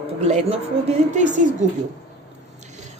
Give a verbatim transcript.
Pogled na fotografię i się zgubił.